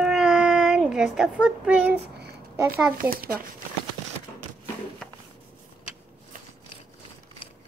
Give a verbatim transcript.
And just the footprints. Let's have this one.